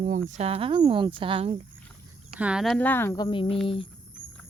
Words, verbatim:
งวงช้างงวงช้างหาด้านล่างก็ไม่มี